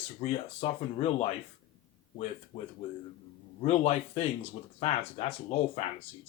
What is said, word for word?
real stuff in real life with with with real life things with fantasy. That's low fantasy.